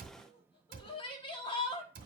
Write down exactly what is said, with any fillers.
Leave me alone!